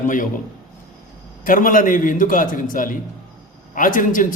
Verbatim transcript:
కర్మయోగం. కర్మలు అనేవి ఎందుకు ఆచరించాలి, ఆచరించిన